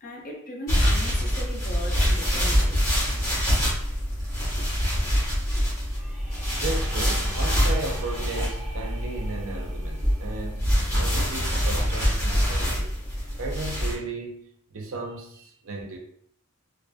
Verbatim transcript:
and it prevents unnecessary birth and dependency. That's true. Outside opportunities family in an argument and community adoption is necessary. Guidance really disarms negative.